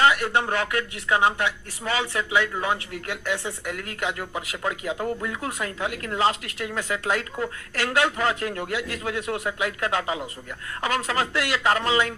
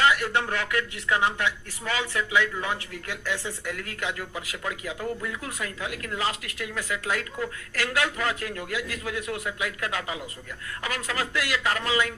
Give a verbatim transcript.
एकदम रॉकेट जिसका नाम था small satellite launch vehicle S S L V का जो प्रक्षेपण किया था वो बिल्कुल सही था, लेकिन लास्ट स्टेज में सैटेलाइट को एंगल थोड़ा चेंज हो गया जिस वजह से वो सैटेलाइट का डाटा लॉस हो गया। अब हम समझते हैं ये कार्बन लाइन